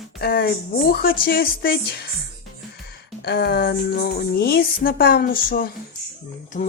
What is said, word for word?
е, вуха чистить, е, ну, ніс, напевно, що. Тому